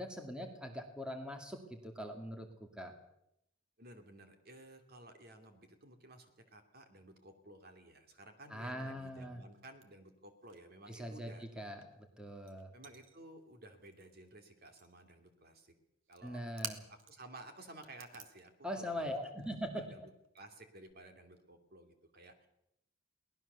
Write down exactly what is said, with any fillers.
Dan sebenarnya agak kurang masuk gitu kalau menurutku, Kak. Bener bener, eee, kalau yang nge-beat itu mungkin maksudnya Kakak dangdut koplo kali ya? Sekarang kan yang lagi zaman Ah. kan dangdut koplo ya, memang Bisa itu jadi, udah Kak, betul. memang itu udah beda genre sih, Kak, sama dangdut klasik. Kalau, eee, Bener. aku sama aku sama kayak Kakak sih, aku Oh, sama ya? cenderung lebih suka dangdut klasik daripada dangdut koplo gitu, kayak